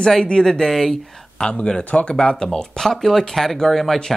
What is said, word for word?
Idea of the day, I'm going to talk about the most popular category on my channel.